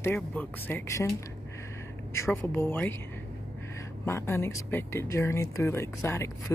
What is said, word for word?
Their book section, Truffle Boy, My Unexpected Journey Through the Exotic Food.